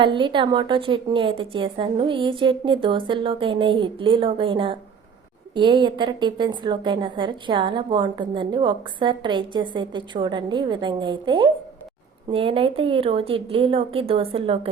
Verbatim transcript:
పల్లి టమాటో చట్నీ అయితే చేశాను. ఈ చట్నీ దోశల్లోకైనా ఇడ్లీలోకైనా ఏ ఇతర టిఫిన్స్లోకైనా సరే చాలా బాగుంటుందండి. ఒకసారి ట్రై చేసి అయితే చూడండి. ఈ విధంగా అయితే నేనైతే ఈరోజు ఇడ్లీలోకి దోశల్లోకి